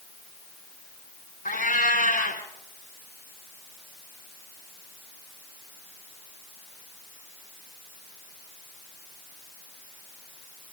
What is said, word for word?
(no speech)